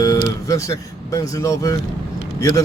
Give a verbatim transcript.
W wersjach benzynowy jeden